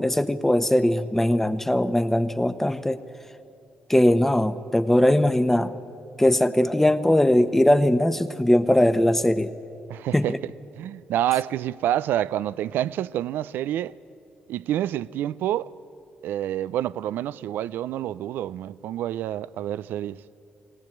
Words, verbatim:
de ese tipo de series. Me enganchó, me enganchó bastante. Que no, te podrás imaginar que saqué tiempo de ir al gimnasio también para ver la serie. No, es que sí pasa, cuando te enganchas con una serie y tienes el tiempo, eh, bueno, por lo menos igual yo no lo dudo, me pongo ahí a, a ver series.